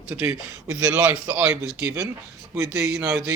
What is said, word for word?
to do with the life that I was given, with the, you know, the